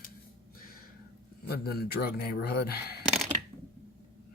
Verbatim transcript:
lived in a drug neighborhood.